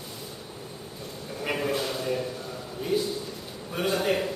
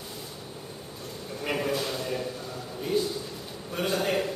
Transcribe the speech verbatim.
Kami boleh ada list. Boleh satu.